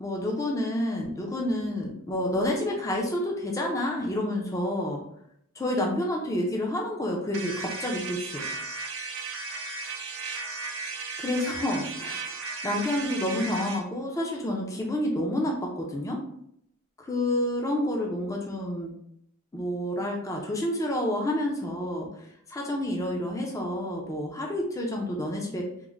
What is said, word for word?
뭐 누구는 누구는 뭐 "너네 집에 가 있어도 되잖아." 이러면서 저희 남편한테 얘기를 하는 거예요, 그 얘기를 갑자기 불쑥. 그래서 남편도 너무 당황하고 사실 저는 기분이 너무 나빴거든요. 그런 거를 뭔가 좀 뭐랄까 조심스러워하면서 "사정이 이러이러해서 뭐 하루 이틀 정도 너네 집에"